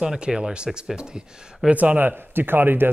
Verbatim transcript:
on a K L R six fifty, if it's on a Ducati Desert